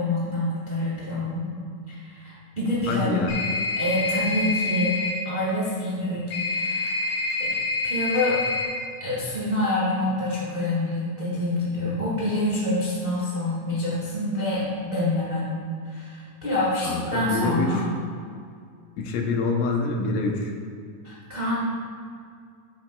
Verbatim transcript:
olmaktan kurtarır diyor. Bir de Hadi pilav. ya. Eee, tabii ki ailesi iyi dedik. E, pilavı, eee, suyunu ayarlamak da çok önemli. Dediğim gibi o bire üç ölçüsünü asla unutmayacaksın ve demlemen. Pilav Kanka piştikten bire sonra üç. üçe bir olmaz değil mi? bire üç. kan